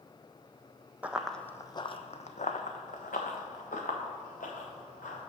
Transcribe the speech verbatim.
(no speech)